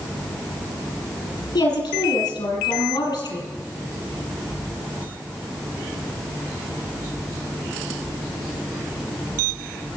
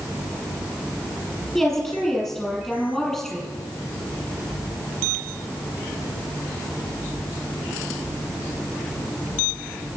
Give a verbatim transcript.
He has a curio store down on Water Street.